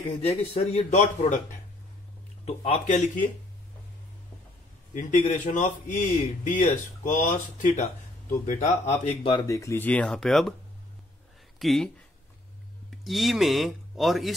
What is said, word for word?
कह दिया कि सर ये डॉट प्रोडक्ट है, तो आप क्या लिखिए, integration of E D S cos theta. तो बेटा आप एक बार देख लीजिए यहां पे अब कि ई में और इस